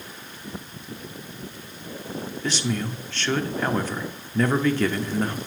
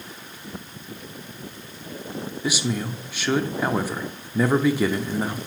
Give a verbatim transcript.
This meal should, however, never be given in the